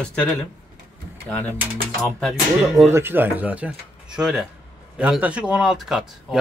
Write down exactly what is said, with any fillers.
Gösterelim. Yani amper yüklenince. Orada, oradaki de aynı zaten. Şöyle. Yaklaşık on altı kat.